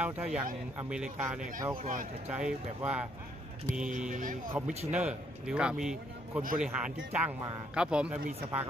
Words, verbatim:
ถ้าอย่างอเมริกาเนี่ยเขาก็จะใช้แบบว่ามีคอมมิชชันเนอร์หรือว่ามีคนบริหารที่จ้างมาครับผมและมีสภา